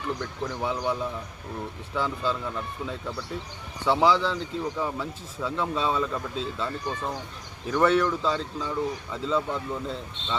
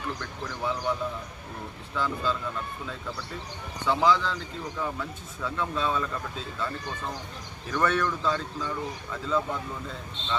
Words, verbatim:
పెట్టుకొని వాళ్ళ వాళ్ళ ఇష్టానుసారంగా నడుస్తున్నాయి కాబట్టి సమాజానికి ఒక మంచి సంఘం కావాలి కాబట్టి దానికోసం ఇరవై ఏడు తారీఖు నాడు ఆదిలాబాద్లోనే